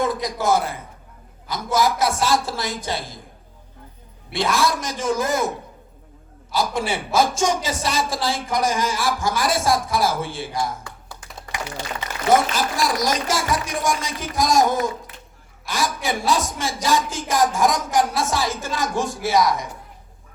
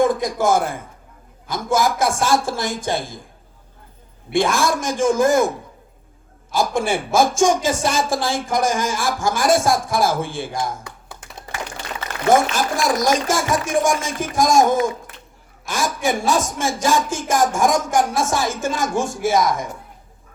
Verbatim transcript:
जोड़ के कह रहे हैं, हमको आपका साथ नहीं चाहिए। बिहार में जो लोग अपने बच्चों के साथ नहीं खड़े हैं, आप हमारे साथ खड़ा होइएगा। लोग अपना लड़का खातिर नहीं खड़ा हो, आपके नस में जाति का, धर्म का नशा इतना घुस गया है